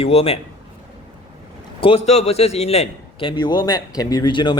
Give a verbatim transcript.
world map. Coastal versus inland can be world map, can be regional map.